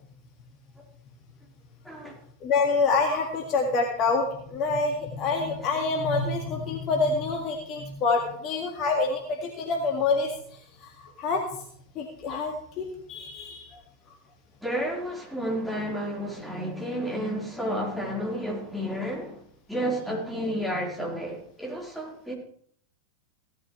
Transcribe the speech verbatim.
Well, I have to check that out. I, I, I am always looking for the new hiking spot. Do you have any particular memories? Has hiking? There was one time I was hiking and saw a family of deer just a few yards away. It was so peaceful.